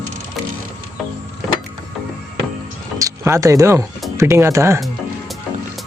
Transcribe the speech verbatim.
ಆಯ್ತಾ ಇದು ಫಿಟ್ಟಿಂಗ್ ಆಯ್ತಾ?